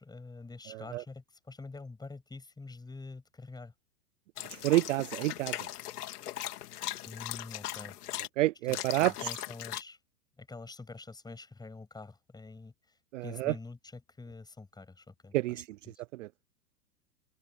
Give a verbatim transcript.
uh, destes carros era que supostamente eram baratíssimos de, de carregar. Por em casa, em casa. Hum, ok. Ok? É barato. Então aquelas, aquelas superestações que carregam o carro em quinze Aham. minutos é que são caras, ok. Caríssimos, exatamente.